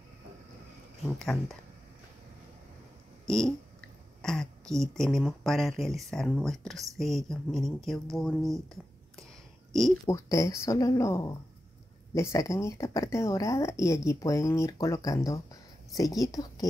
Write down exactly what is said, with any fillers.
Me encanta. Y aquí tenemos para realizar nuestros sellos. Miren qué bonito. Y ustedes solo lo le sacan esta parte dorada y allí pueden ir colocando sellitos que